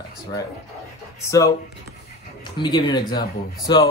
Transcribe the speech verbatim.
Right? So, let me give you an example. So,